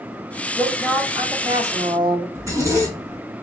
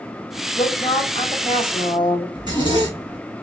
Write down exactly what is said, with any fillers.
Look not on the bathroom.